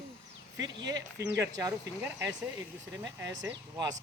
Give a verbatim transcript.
फिर ये फिंगर, चारों फिंगर ऐसे एक दूसरे में ऐसे वॉश